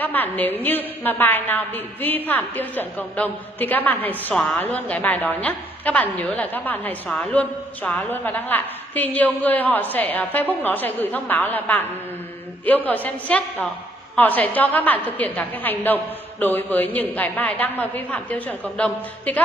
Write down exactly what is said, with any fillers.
Các bạn nếu như mà bài nào bị vi phạm tiêu chuẩn cộng đồng thì các bạn hãy xóa luôn cái bài đó nhé. Các bạn nhớ là các bạn hãy xóa luôn, xóa luôn và đăng lại. Thì nhiều người họ sẽ, Facebook nó sẽ gửi thông báo là bạn yêu cầu xem xét đó. Họ sẽ cho các bạn thực hiện các cái hành động đối với những cái bài đăng mà vi phạm tiêu chuẩn cộng đồng. Thì các